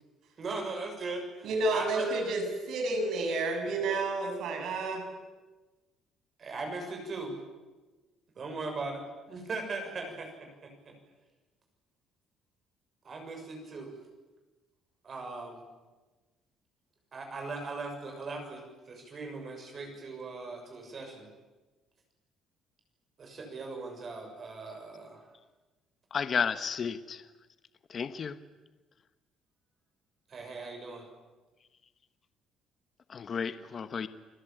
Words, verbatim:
No, no, that's good. You know, I unless you're just sitting there, you know, it's like, ah. Uh... I missed it too. Don't worry about it. I missed it too. Um, I, I, le- I left, the, I left the, the stream and went straight to uh, to a session. Let's check the other ones out. Uh, I got a seat. Thank you. Hey, hey, how you doing? I'm great. What about you?